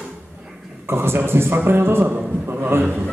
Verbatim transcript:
Koho sa musím fakt preňať dozadu.